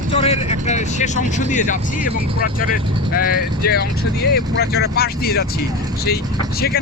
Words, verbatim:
চরের একটা শেষ অংশ দিয়ে যাচ্ছি এবং পোড়াচরের যে অংশ দিয়ে পোড়াচরের পাশ দিয়ে যাচ্ছি সেই সেখানে